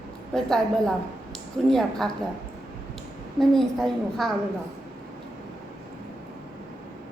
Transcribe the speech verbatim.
ไปใส่เบอร์เราคุณเหยียบคักแล้วไม่มีใครหิวข้าวเลยหรอ